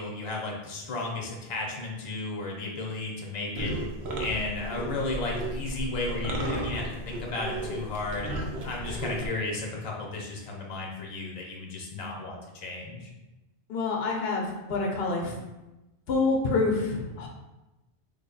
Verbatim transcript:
you have like the strongest attachment to, or the ability to make it in a really like easy way where you really can't think about it too hard. I'm just kind of curious if a couple dishes come to mind for you that you would just not want to change. Well, I have what I call a foolproof